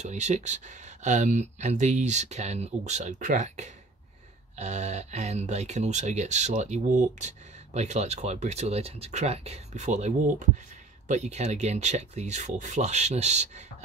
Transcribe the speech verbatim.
twenty-six, um, and these can also crack, uh, and they can also get slightly warped. Bakelite's quite brittle, they tend to crack before they warp, but you can again check these for flushness.